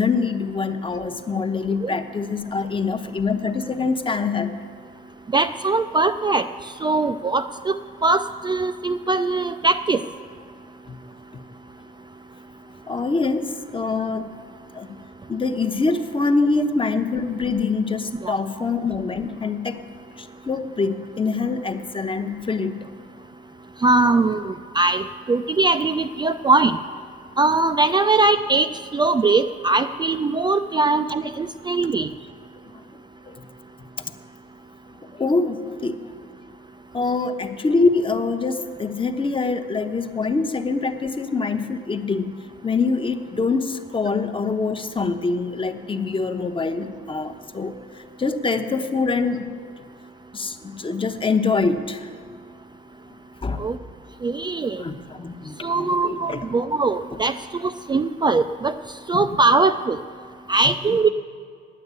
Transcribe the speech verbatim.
don't need one hour. Small daily practices are enough. Even thirty seconds can help. That sounds perfect. So, what's the first uh, simple uh, practice? Oh, yes. Uh, the easier one is mindful breathing. Just stop for a moment and take slow breath. Inhale, exhale, and feel it. Um, I totally agree with your point. Uh, whenever I take slow breath, I feel more calm and instantly. Oh, Uh, actually, uh, just exactly I like this point. Second practice is mindful eating. When you eat, don't scroll or watch something like T V or mobile. Uh, so just taste the food and s- just enjoy it. Okay. So, wow, that's so simple but so powerful. I think